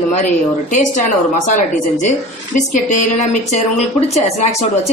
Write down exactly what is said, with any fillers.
இந்த மாதிரி ஒரு டேஸ்டான ஒரு மசாலா டீ செஞ்சு பிஸ்கெட் இல்லைன்னா மிக்சர் உங்களுக்கு பிடிச்ச ஸ்நாக்ஸோட வச்சு